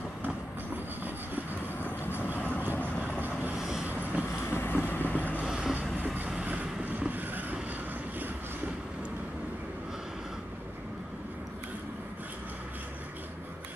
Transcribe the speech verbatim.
(no speech)